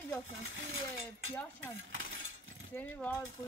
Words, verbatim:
piacciono, sì, piacciono, se mi va